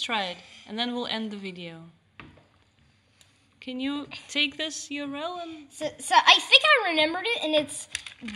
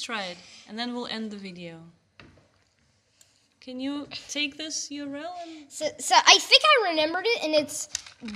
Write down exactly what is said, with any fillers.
Try it, and then we'll end the video. Can you take this U R L and... So, so I think I remembered it, and it's